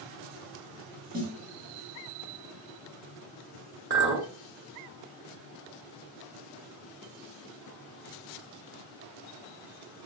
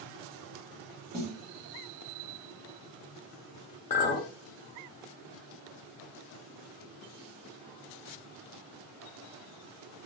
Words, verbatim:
(no speech)